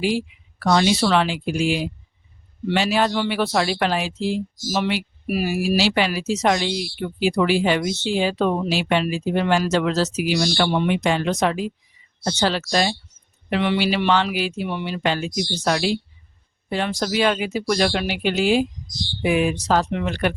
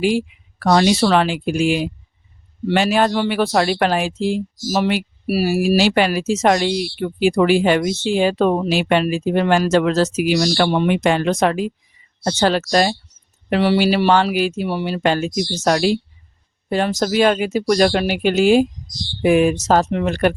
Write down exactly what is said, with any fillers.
कहानी सुनाने के लिए। मैंने आज मम्मी को साड़ी पहनाई थी। मम्मी नहीं पहन रही थी साड़ी क्योंकि थोड़ी हैवी सी है तो नहीं पहन रही थी। फिर मैंने ज़बरदस्ती की, मैंने कहा मम्मी पहन लो साड़ी, अच्छा लगता है। फिर मम्मी ने मान गई थी, मम्मी ने पहन ली थी फिर साड़ी। फिर हम सभी आ गए थे पूजा करने के लिए। फिर साथ में मिलकर